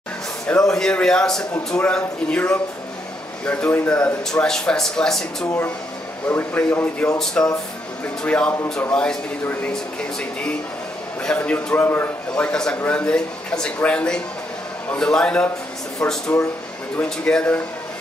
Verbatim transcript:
Hello, here we are, Sepultura in Europe. We are doing the, the Trash Fest Classic Tour, where we play only the old stuff. We play three albums: Arise, Beneath the Remains, and Chaos A D. We have a new drummer, Eloy Casagrande, Casagrande on the lineup. It's the first tour we're doing together.